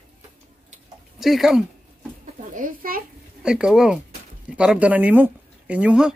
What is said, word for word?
Sige, come. Ay, ikaw, oh. Iparabdanan ni mo. Inyo, ha?